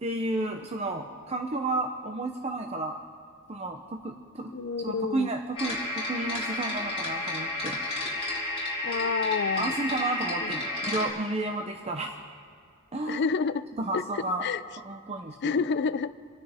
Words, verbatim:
っていうその環境が思いつかないから、その得とその得意な得意得意な時代なのかなと思って、安心かなと思って色塗り絵もできたらちょっと発想がそのっぽいんですけど。